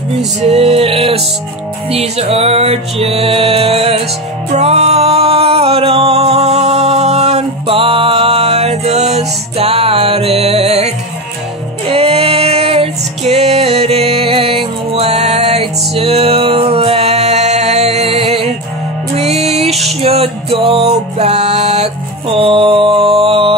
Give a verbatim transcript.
resist these urges brought on by the static. It's getting way too late. We should go back home.